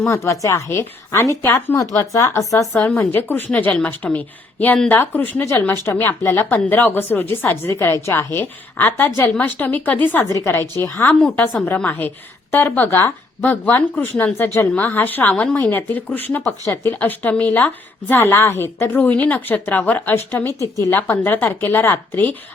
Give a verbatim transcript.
महत्वाचे आहे आणि त्यात महत्वाचा असा सण म्हणजे कृष्ण जन्माष्टमी। यंदा कृष्ण जन्माष्टमी आपल्याला पंधरा ऑगस्ट रोजी साजरी करायची आहे। आता जन्माष्टमी कधी साजरी करायची हा मोठा संभ्रम आहे। तर बघा, भगवान कृष्णांचा जन्म हा श्रावण महिन्यातील कृष्ण पक्षातील अष्टमीला झाला आहे। तर रोहिणी नक्षत्रावर अष्टमी तिथीला पंधरा तारखेला रात्री